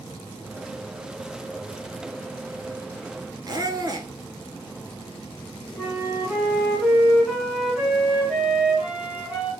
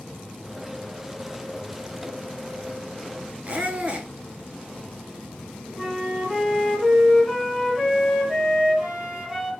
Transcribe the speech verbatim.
(no speech)